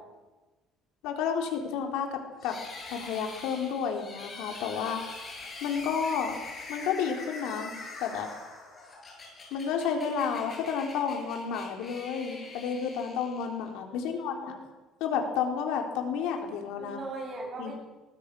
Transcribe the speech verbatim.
เราก็ต้องฉีดพิษสุนัขบ้ากับกับแอนติยักษ์เพิ่มด้วยอย่างเงี้ยค่ะแต่ว่ามันก็มันก็ดีขึ้นนะแต่แบบมันก็ใช้เวลาคือตอนนั้นต้องงอนหมาไปเลยประเด็นคือตอนนั้นต้องงอนหมาไม่ใช่งอนอ่ะคือแบบตองก็แบบตองไม่อยากเลี้ยงแล้วนะ น้อยอ่ะก็ไม่